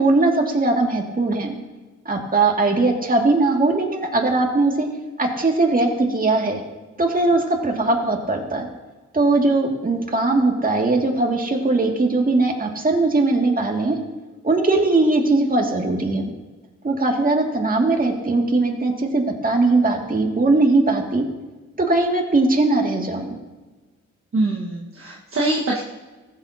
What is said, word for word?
बोलना सबसे ज़्यादा महत्वपूर्ण है। आपका आइडिया अच्छा भी ना हो, लेकिन अगर आपने उसे अच्छे से व्यक्त किया है, तो फिर उसका प्रभाव बहुत पड़ता है। तो जो उम, काम होता है या जो भविष्य को लेके जो भी नए अवसर मुझे मिलने वाले हैं, उनके लिए ये चीज़ बहुत ज़रूरी है। तो काफ़ी ज़्यादा तनाव में रहती हूँ कि मैं इतने अच्छे से बता नहीं पाती, बोल नहीं पाती, तो कहीं मैं पीछे ना रह जाऊँ। हुँ, सही पर